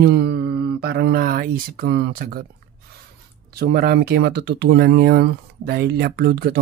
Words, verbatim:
yung parang naisip kong sagot. So marami kayong matututunan ngayon dahil i-upload ko